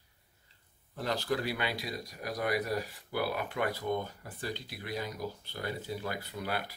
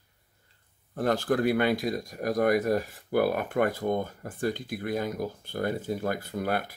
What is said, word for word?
And that's got to be mounted at, at either, well, upright or a thirty degree angle. So anything like from that